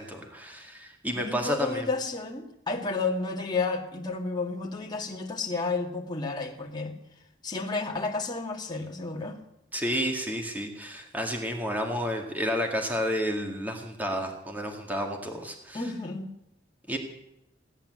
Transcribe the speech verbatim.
Y me ¿Y pasa por tu también. ubicación? Ay, perdón, no te quería interrumpir, vos mismo tu ubicación yo te hacía el popular ahí, porque siempre es a la casa de Marcelo, seguro. Sí, sí, sí. Así mismo, éramos, era la casa de la juntada, donde nos juntábamos todos. Ujú.